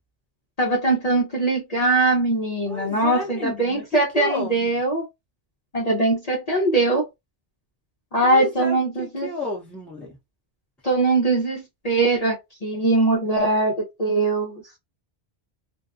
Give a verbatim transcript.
Tava tentando te ligar, menina. Pois é, Nossa, ainda amiga, bem que o você que que houve? atendeu. Ainda bem que você atendeu. Ai, Pois tô é, o num que que deses... houve, mulher? tô num desespero aqui, mulher de Deus.